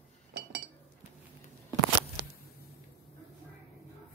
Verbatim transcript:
(no speech)